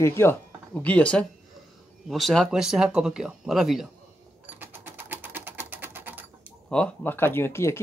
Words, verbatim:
Aqui, ó, o guia, certo? Vou serrar com esse serra-copa aqui, ó. Maravilha. Ó, marcadinho aqui, aqui.